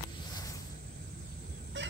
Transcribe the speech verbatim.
(no speech)